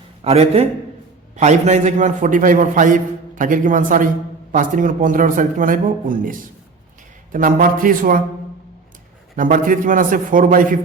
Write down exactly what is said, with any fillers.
আৰু ইয়াতে five nine যে কিমান ফৰ্টি ফাইভৰ ফাইভ থাকিল কিমান চাৰি পাঁচ তিনি গুণ পোন্ধৰ চাৰি কিমান আহিব ঊনৈছ। নাম্বাৰ থ্ৰী চোৱা, নাম্বাৰ থ্ৰীত কিমান আছে ফ'ৰ বাই ফিফটি